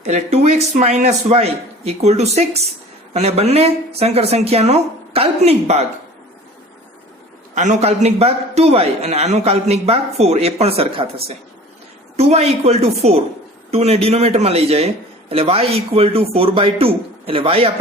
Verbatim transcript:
એટલે two x minus Y equal to six અને બંને સંકર સંખ્યાનો કાલ્પનિક ભાગ, આનો કાલ્પનિક ભાગ ટુ વાય અને આનો કાલ્પનિક ભાગ ફોર એ પણ સરખા થશે. Two Y equal to four, two ને ડિનોમિનેટરમાં લઈ જાય એટલે y equal to four by two એટલે y